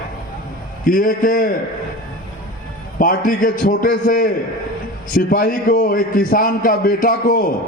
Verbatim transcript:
कि एक पार्टी के छोटे से सिपाही को, एक किसान का बेटा को